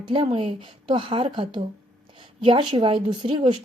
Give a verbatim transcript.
वाटल्यामुळे तो हार खातो. याशिवाय दुसरी गोष्ट